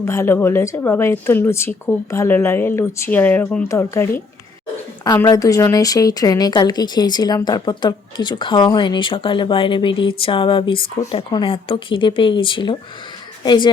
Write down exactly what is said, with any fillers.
ভালো বলেছে বাবা, এর তো লুচি খুব ভালো লাগে, লুচি আর এরকম তরকারি। আমরা দুজনে সেই ট্রেনে কালকে খেয়েছিলাম, তারপর তো কিছু খাওয়া হয়নি। সকালে বাইরে বেরিয়ে চা বা বিস্কুট, এখন এত খিদে পেয়ে গেছিলো। এই যে